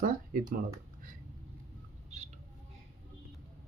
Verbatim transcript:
ಇದು ಮಾಡೋದು.